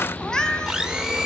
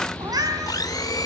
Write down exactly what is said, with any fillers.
(no speech)